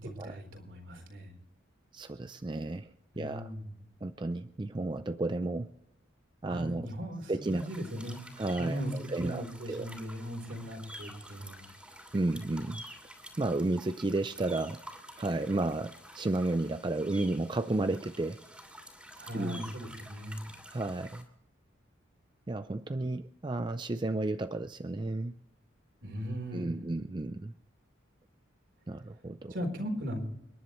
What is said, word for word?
ってみたいと思いますね。そうですね。いや、うん、本当に日本はどこでも、あの、うん、日本素敵な、は素晴らしいですよね。い、温うん、泉があっ広い土地て、で温泉があってっていうのは。うんうん。まあ、海好きでしたら、はい、まあ、島国だから海にも囲まれてて、うはい、ん、そうですよね。はい。いや、本当に、あー、自然は豊かですよね。うんううんうん。ん。なるほど。じゃあ、キャンプなん